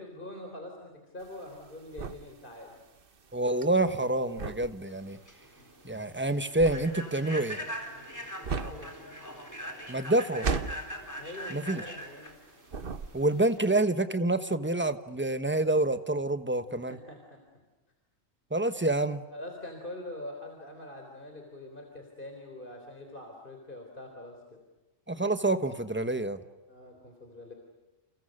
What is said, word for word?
الجون وخلاص هتكسبوا هتكونوا جايبين التعادل. والله حرام بجد يعني. يعني انا مش فاهم انتوا بتعملوا ايه؟ ما تدافعوا. مفيش. والبنك الاهلي فاكر نفسه بيلعب نهائي دوري ابطال اوروبا وكمان. خلاص يا عم. خلاص كان كله حاطط امل على الزمالك ومركز تاني وعشان يطلع افريقيا وبتاع خلاص كده. خلاص هو كونفدرالية. اه كونفدرالية.